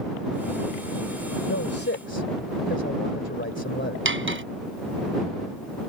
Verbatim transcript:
No, six, because I wanted to write some letters.